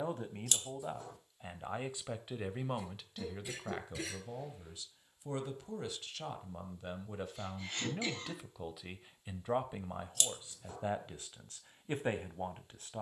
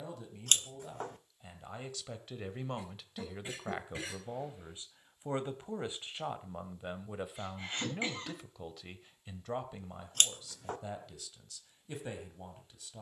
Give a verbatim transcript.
yelled at me to hold out, and I expected every moment to hear the crack of revolvers, for the poorest shot among them would have found no difficulty in dropping my horse at that distance, if they had wanted to stop.